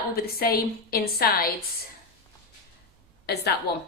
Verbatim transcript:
will be the same insides as that one.